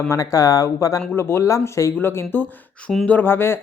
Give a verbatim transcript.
মানে উপাদানগুলো বললাম সেইগুলো কিন্তু সুন্দরভাবে